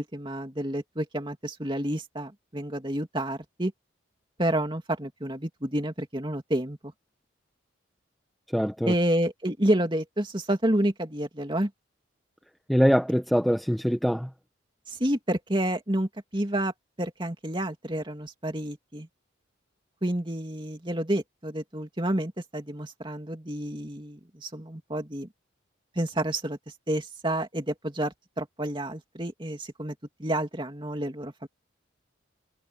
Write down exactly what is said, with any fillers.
ultima delle tue chiamate sulla lista, vengo ad aiutarti, però non farne più un'abitudine perché io non ho tempo. Certo. E e gliel'ho detto, so stata l'unica a dirglielo, eh. E lei ha apprezzato la sincerità? Sì, perché non capiva perché anche gli altri erano spariti. Quindi gliel'ho detto, ho detto: "Ultimamente stai dimostrando di insomma, un po' di pensare solo a te stessa e di appoggiarti troppo agli altri e siccome tutti gli altri hanno le loro fa"